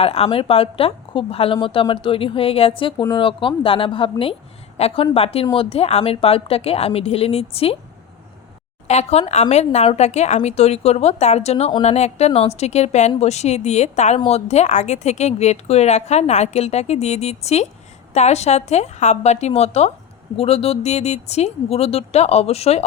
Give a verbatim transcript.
আর আমের পাল্পটা খুব ভালো মতো আমার তৈরি হয়ে গেছে, কোনো রকম দানা ভাব নেই। এখন বাটির মধ্যে আমের পাল্পটাকে আমি ঢেলে নিচ্ছি। এখন আমের নাড়ুটাকে আমি তৈরি করব। তার জন্য উনানে একটা ননস্টিকের প্যান বসিয়ে দিয়ে তার মধ্যে আগে থেকে গ্রেট করে রাখা নারকেলটাকে দিয়ে দিচ্ছি। তার সাথে হাফ বাটি মতো গুঁড়ো দুধ দিয়ে দিচ্ছি। গুঁড়ো দুধটা অবশ্যই